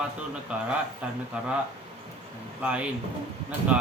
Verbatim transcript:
Satu negara dan negara lain. Negara